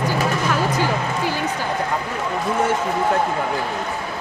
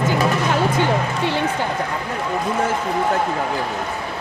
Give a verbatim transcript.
ভালো ছিল ফিলিংসটা। আপনার অভিনয় শুরুটা কিভাবে হয়েছে?